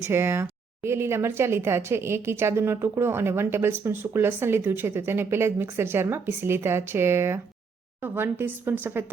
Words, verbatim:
છે. બે લીલા મરચાં લીધા છે, એક ઇંચ આદુનો ટુકડો અને વન ટેબલ સ્પૂન સૂકું લસણ લીધું છે, તો તેને પહેલાં જ મિક્સર જારમાં પીસી લીધા છે. વન ટીસ્પૂન સફેદ